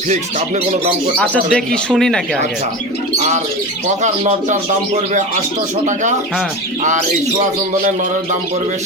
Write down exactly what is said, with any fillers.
Fixed, আপনি কোনো দাম করতে আচ্ছা দেখি শুনি নাকি আগে। আচ্ছা আর পকার নরটার দাম পড়বে আটশোশো টাকা, হ্যাঁ আর এই সোয়া চন্দনের নরের দাম পড়বে